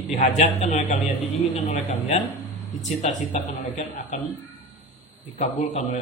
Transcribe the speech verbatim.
dihajatkan oleh kalian, diinginkan oleh kalian, dicita-citakan oleh kalian akan dikabulkan oleh